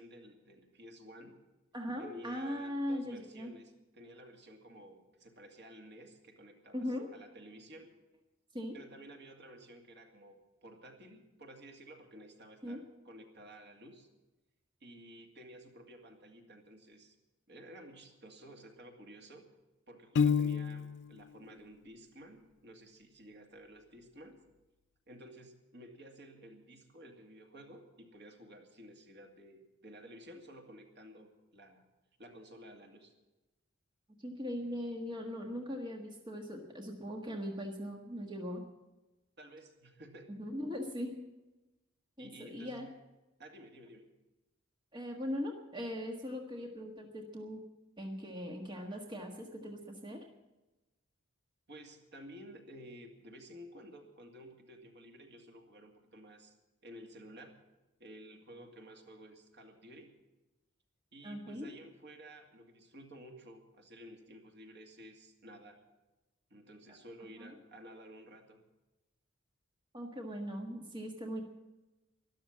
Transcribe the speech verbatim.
del, del P S uno Ajá. tenía Ah, dos ya, ya, ya. versiones. Tenía la versión como que se parecía al N E S que conectabas a Ujú, la televisión, pero sí. también había otra versión que era como portátil, por así decirlo, porque necesitaba estar Sí. conectada a la luz y tenía su propia pantallita, entonces era, era muy chistoso, o sea, estaba curioso, porque justo tenía la forma de un Discman, no sé si, si llegaste a ver los Discmans, entonces metías el, el disco, el, el videojuego, y podías jugar sin necesidad de, de la televisión, solo conectando la, la consola a la luz. Qué increíble. Yo no, nunca había visto eso. Supongo que a mi país no, no llegó. Tal vez. Ujú, sí, Y, eso. y Y entonces, ya. ah, dime, dime, dime. Eh, bueno, no. Eh, solo quería preguntarte tú en qué, en qué andas, qué haces, qué te gusta hacer. Pues también eh, de vez en cuando, cuando tengo un poquito de tiempo libre, yo suelo jugar un poquito más en el celular. El juego que más juego es Call of Duty. Y Ok. pues de ahí en fuera, lo que disfruto mucho hacer en mis tiempos libres es nadar. Entonces suelo ir Ajá. a, a nadar un rato. Oh, qué bueno. Sí, está muy